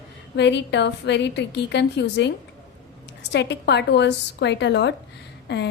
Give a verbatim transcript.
very tough, very tricky, confusing. Static part was quite a lot. And